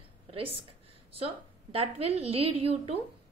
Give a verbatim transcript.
risk. So that will lead you to